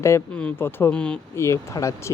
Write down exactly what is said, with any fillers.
এটা প্রথম ইয়ে ফাটাচ্ছি।